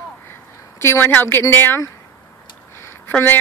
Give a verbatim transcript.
Do you want help getting down from there?